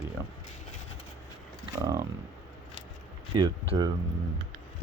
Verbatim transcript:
Um, it um,